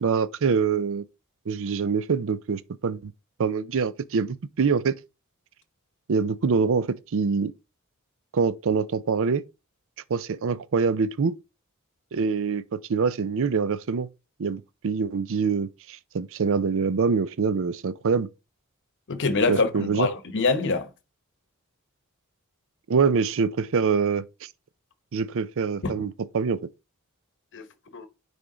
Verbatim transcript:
Bah après, euh, je l'ai jamais faite, donc euh, je peux pas, pas me dire. En fait, il y a beaucoup de pays, en fait, il y a beaucoup d'endroits, en fait, qui, quand t'en entends parler, tu crois que c'est incroyable et tout, et quand tu y vas, c'est nul, et inversement. Il y a beaucoup de pays où on me dit, euh, ça pue sa mère d'aller là-bas, mais au final, euh, c'est incroyable. Ok, mais Tu là, vois ce comme que je on veux dire? parle de Miami, là. Ouais, mais je préfère, euh, je préfère faire mon propre avis, en fait. Il y a beaucoup d'endroits.